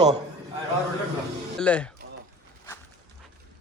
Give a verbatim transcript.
അല്ലേ?